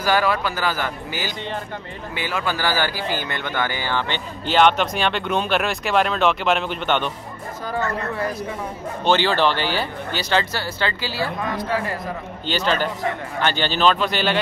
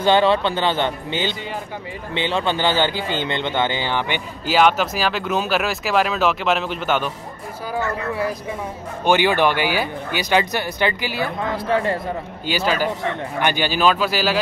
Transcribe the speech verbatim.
हजार और पंद्रह हजार मेल का मेल मेल और पंद्रह हजार की फीमेल बता रहे हैं यहाँ पे। ये आप तब से यहाँ पे ग्रूम कर रहे हो, इसके बारे में डॉग के बारे में कुछ बता दो। सारा ओरियो है इसका नाम, ओरियो डॉग है ये। ये स्टड स्टड के लिए स्टड है सारा, ये स्टड है। हाँ जी हाँ जी, नॉट फॉर सेल है।